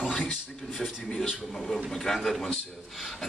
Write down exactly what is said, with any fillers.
I'm like sleeping fifty metres where my, where my granddad once said. And